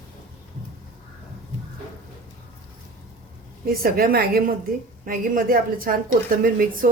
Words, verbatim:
मी सगळ्या मॅगीमध्ये मॅगीमध्ये आपलं छान कोथिंबीर मिक्स